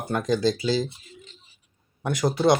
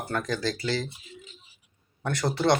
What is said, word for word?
আপনাকে দেখলেই মানে শত্রু